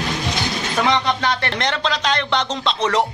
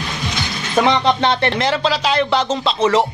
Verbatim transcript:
Sa mga cup natin, meron pala tayo bagong pakulo.